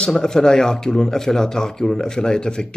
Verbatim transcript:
sana efela ya'kulun, efela ta'kulun, efela yetefekkerun.